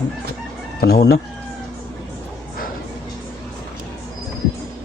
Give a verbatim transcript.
panahon na.